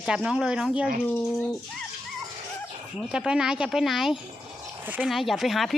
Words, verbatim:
จับน้องเลยน้องเยี่ยวอยู่หนูจะไปไหนจะไปไหนจะไปไหนอย่าไปหาพี่